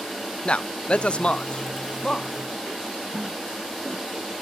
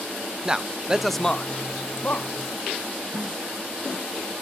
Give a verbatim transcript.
Now, let us march. March!